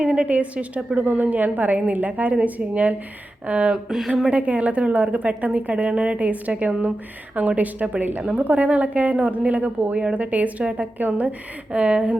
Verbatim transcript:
ഇതിൻ്റെ ടേസ്റ്റ് ഇഷ്ടപ്പെടുന്നൊന്നും ഞാൻ പറയുന്നില്ല. കാര്യം എന്ന് വെച്ച് കഴിഞ്ഞാൽ നമ്മുടെ കേരളത്തിലുള്ളവർക്ക് പെട്ടെന്ന് ഈ കടുകെണ്ണയുടെ ടേസ്റ്റൊക്കെ ഒന്നും അങ്ങോട്ട് ഇഷ്ടപ്പെടില്ല. നമ്മൾ കുറേ നാളൊക്കെ നോർത്ത് ഇന്ത്യയിലൊക്കെ പോയി അവിടുത്തെ ടേസ്റ്റുമായിട്ടൊക്കെ ഒന്ന്